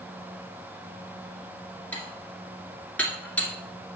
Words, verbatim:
(no speech)